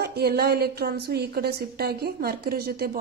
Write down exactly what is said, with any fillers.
ಎಲ್ಲಾ ಎಲೆಕ್ಟ್ರಾನ್ಸ್ ಈ ಕಡೆ ಶಿಫ್ಟ್ ಆಗಿ ಮರ್ಕ್ಯುರಿ ಜೊತೆ